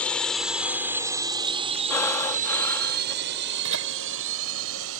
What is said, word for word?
(no speech)